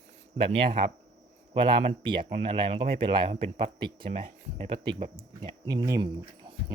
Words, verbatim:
แบบนี้ครับเวลามันเปียกมันอะไรมันก็ไม่เป็นไรมันเป็นพลาสติกใช่ไหมเป็นพลาสติกแบบเนี้ยนิ่มๆ